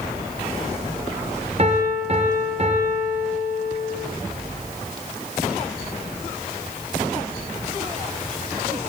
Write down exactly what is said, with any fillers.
(no speech)